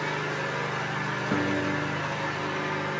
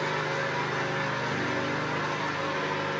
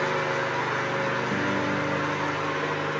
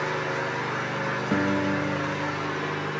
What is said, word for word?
(no speech)